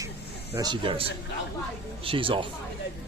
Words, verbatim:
There she goes. She's off.